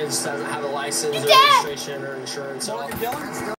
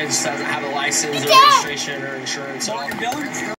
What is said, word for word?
It just doesn't have a license or registration or insurance.